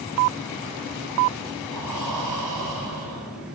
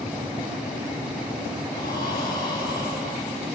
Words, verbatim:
(no speech)